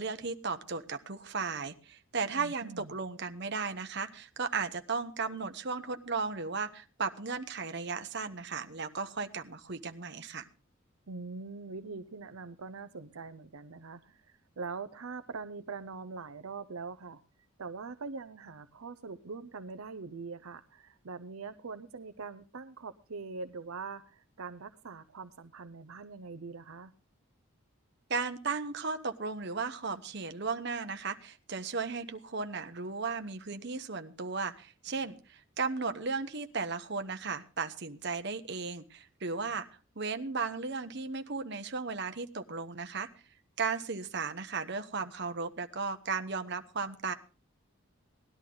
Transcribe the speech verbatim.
เลือกที่ตอบโจทย์กับทุกฝ่ายแต่ถ้ายังตกลงกันไม่ได้นะคะก็อาจจะต้องกำหนดช่วงทดลองหรือว่าปรับเงื่อนไขระยะสั้นนะคะแล้วก็ค่อยกลับมาคุยกันใหม่ค่ะอืมวิธีที่แนะนำก็น่าสนใจเหมือนกันนะคะแล้วถ้าประนีประนอมหลายรอบแล้วค่ะแต่ว่าก็ยังหาข้อสรุปร่วมกันไม่ได้อยู่ดีอะค่ะแบบนี้ควรที่จะมีการตั้งขอบเขตหรือว่าการรักษาความสัมพันธ์ในบ้านยังไงดีล่ะคะการตั้งข้อตกลงหรือว่าขอบเขตล่วงหน้านะคะจะช่วยให้ทุกคนน่ะรู้ว่ามีพื้นที่ส่วนตัวเช่นกำหนดเรื่องที่แต่ละคนนะคะตัดสินใจได้เองหรือว่าเว้นบางเรื่องที่ไม่พูดในช่วงเวลาที่ตกลงนะคะการสื่อสารนะคะด้วยความเคารพแล้วก็การยอมรับความต่าง